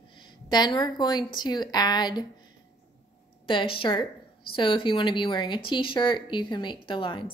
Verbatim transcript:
Then we're going to add the shirt. So if you want to be wearing a t-shirt, you can make the lines